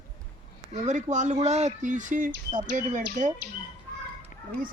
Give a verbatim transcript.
ఎవరికి వాళ్ళు కూడా తీసి సపరేట్ పెడితే